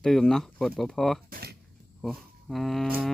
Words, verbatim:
ตื่มเนาะโพดบ่พอโอ้